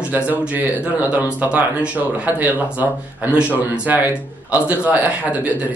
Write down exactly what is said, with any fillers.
لزوجة قدرنا قدر المستطاع ننشر، ولحد هي اللحظة عم ننشر ونساعد أصدقائي. أحد بيقدر